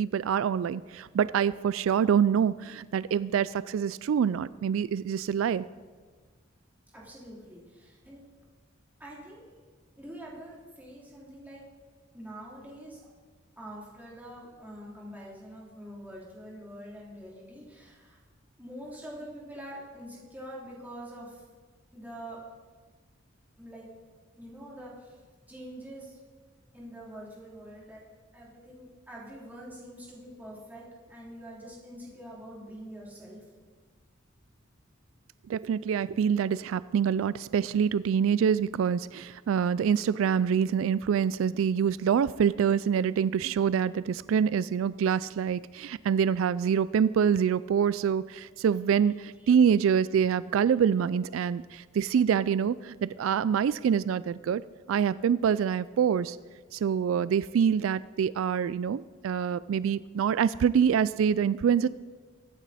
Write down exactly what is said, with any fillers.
people are online, but I for sure don't know that if their success is true or not. Maybe it's just a lie. Absolutely. And I think, do you ever feel something like nowadays, after the uh, comparison of uh, virtual world and reality, most of the people are insecure because of the, like, you know, the changes in the virtual world, that everything, everyone seems to be perfect and you are just insecure about being yourself. Definitely, I feel that is happening a lot, especially to teenagers, because uh, the Instagram reels and the influencers, they use a lot of filters in editing to show that that the skin is, you know, glass-like, and they don't have zero pimples, zero pores. So, so when teenagers, they have gullible minds and they see that, you know, that uh, my skin is not that good. I have pimples and I have pores. So uh, they feel that they are, you know, uh, maybe not as pretty as they the influencer